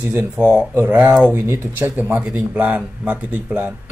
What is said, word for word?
season for around we need to check the marketing plan marketing plan